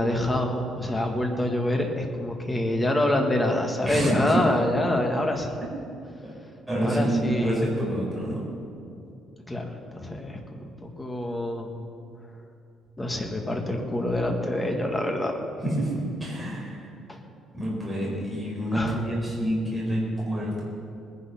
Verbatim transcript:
ha dejado, o sea, ha vuelto a llover, es como que ya no hablan de nada, ¿sabes? Ya, ya, ahora sí. Ahora Ahora sí, ahora sí sí. toca otro, ¿no? Claro, entonces es como un poco, no sé, me parto el culo delante de ellos, la verdad. Bueno, pues, y un hobby así que recuerdo.